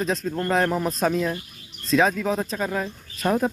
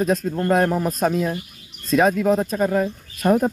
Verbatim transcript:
जसप्रीत बुमराह है, मोहम्मद सामी है, सिराज भी बहुत अच्छा कर रहा है। शायद